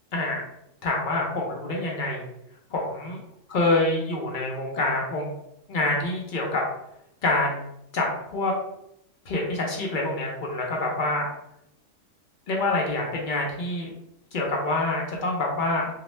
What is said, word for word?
อา ถามว่าผมรู้ได้ยังไง ผมเคยอยู่ในวงการ วง งานที่เกี่ยวกับการจับพวกเพจมิจฉาชีพ อะไรพวกเนี้ยคุณ แล้วก็แบบว่า เรียกว่าอะไรดีอะ เป็นงานที่เกี่ยวกับว่า จะต้องแบบว่า